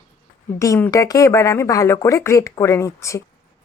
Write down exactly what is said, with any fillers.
ডিমটাকে এবার আমি ভালো করে গ্রেট করে নিচ্ছি।